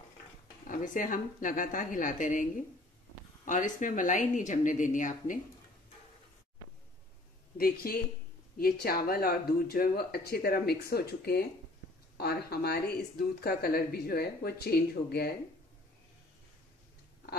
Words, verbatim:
अब इसे हम लगातार हिलाते रहेंगे और इसमें मलाई नहीं जमने देनी है आपने। देखिए ये चावल और दूध जो है वो अच्छी तरह मिक्स हो चुके हैं और हमारे इस दूध का कलर भी जो है वो चेंज हो गया है।